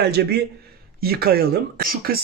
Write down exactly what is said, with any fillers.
Güzelce bir yıkayalım. Şu kısmı